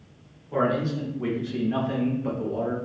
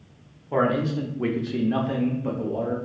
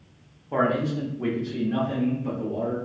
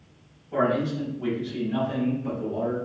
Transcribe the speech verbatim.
For an instant we could see nothing but the water.